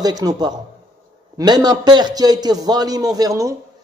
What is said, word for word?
avec nos parents. Même un père qui a été zalim envers nous,